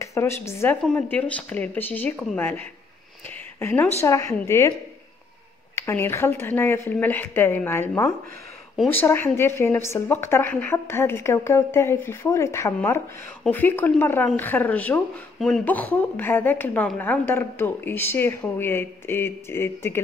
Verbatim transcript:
كثروش بزاف وما ديروش قليل باش يجيكم مالح. هنا واش راح ندير، راني نخلط هنايا في الملح تاعي مع الماء، وش راح ندير في نفس الوقت راح نحط هذا الكاوكاو تاعي في الفور يتحمر، وفي كل مره نخرجه ونبخه بهذاك الماء ونعاود نردو يشيح ويتقل